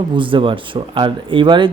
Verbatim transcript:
বুঝতে পারছো। আর এইবারে